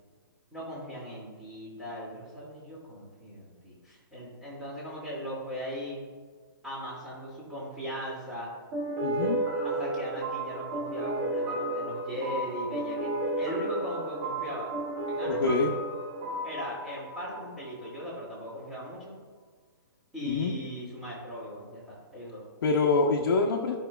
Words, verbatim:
no confían en ti y tal, pero sabes, yo confío en ti. En- entonces como que lo fue ahí amasando su confianza Ujú. hasta que Anakin ya no confiaba completamente en los Jedi y veía que el único con que confiaba en Ok. Anakin era en parte un pelito Yoda, pero tampoco confiaba mucho, Ujú. y su maestro Obi-Wan, ya está, ellos dos. Pero, ¿y yo de nombre?